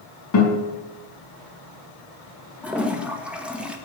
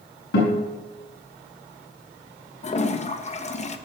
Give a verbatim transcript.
(no speech)